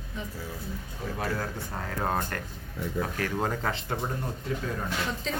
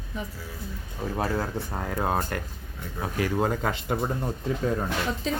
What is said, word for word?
ഒരുപാട് പേർക്ക് സഹായമാവട്ടെ. ഓക്കെ, ഇതുപോലെ കഷ്ടപ്പെടുന്ന ഒത്തിരി പേരുണ്ട്. ഒത്തിരി